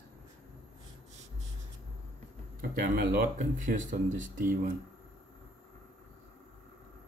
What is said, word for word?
Okay, I'm a lot confused on this D one.